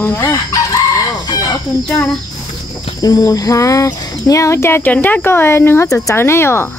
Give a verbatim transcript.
Đó tuần tra nè mù ha nhau cha chuẩn tra coi nương hết chở chở này rồi